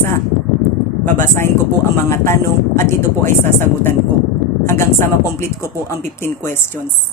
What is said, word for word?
Sa babasahin ko po ang mga tanong at ito po ay sasagutan ko hanggang sa makomplete ko po ang fifteen questions.